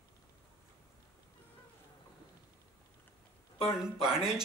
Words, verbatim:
पण पाण्याची